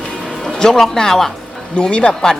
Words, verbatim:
ช่วงล็อกดาวน์อ่ะหนูมีแบบปั่น